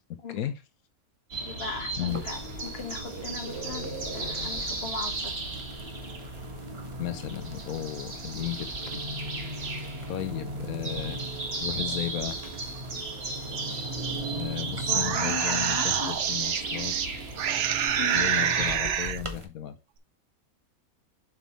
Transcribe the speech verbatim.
Oke. Di ba, sabi ka mungkin takot ka na mag-vlog kaya kami ko pumausap. مثلًا أوه حلوين جدًا. طيب آآ نروح إزاي بقى؟ آآ بُصّي أنا عايز أعمل تحويل في المواصلات. أول ما أركب العربية نريّح دماغنا.